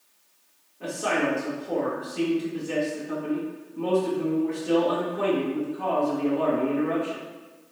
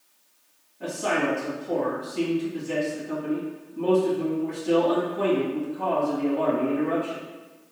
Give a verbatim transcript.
A silence of horror seemed to possess the company, most of whom were still unacquainted with the cause of the alarming interruption.